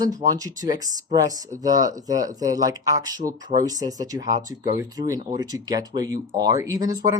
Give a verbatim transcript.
doesn't want you to express the the the like actual process that you had to go through in order to get where you are, even, is what I'm